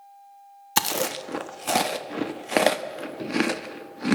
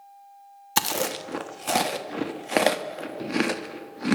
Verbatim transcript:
(no speech)